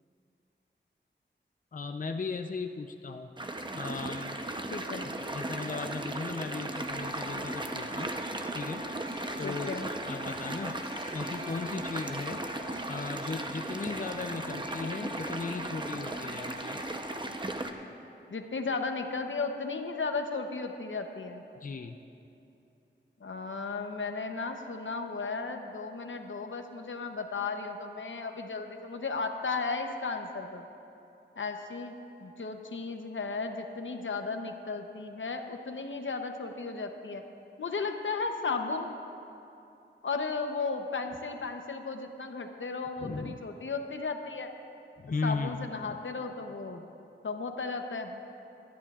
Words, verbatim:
अ, मैं भी ऐसे ही पूछता हूँ। अ, ठीक है। जैसे मतलब आपने पूछा ना मैं भी उसके फ्रेंड से जैसे कुछ पूछूँ, ठीक है? तो ठीक है। आप बताना ऐसी कौन-सी चीज़ है अ, जो जितनी ज़्यादा निकलती है उतनी ही छोटी होती जाती है? जितनी ज्यादा निकलती है उतनी ही ज्यादा छोटी होती जाती है। जी। आ, मैंने ना सुना हुआ है, दो मिनट दो बस मुझे, मैं बता रही हूँ तुम्हें अभी जल्दी से, मुझे आता है इसका आंसर तो। ऐसी जो चीज है जितनी ज्यादा निकलती है उतनी ही ज्यादा छोटी हो जाती है, मुझे लगता है साबुन। और वो पेंसिल पेंसिल को जितना घटते रहो वो उतनी छोटी होती जाती है। हुँ, साबुन से नहाते रहो तो वो कम होता जाता है।